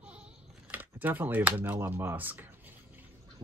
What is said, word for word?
Definitely a vanilla musk.